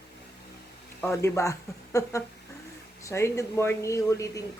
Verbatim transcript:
O, diba? So, yun, good morning. Ulitin